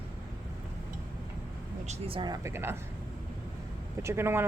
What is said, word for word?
which these are not big enough. But you're going to want to